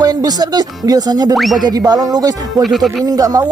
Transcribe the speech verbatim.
main besar guys. Biasanya berubah jadi balon lo guys. Waduh tapi ini nggak mau.